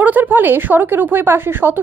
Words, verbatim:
অবরোধের ফলে সড়কের উভয় পাশে শত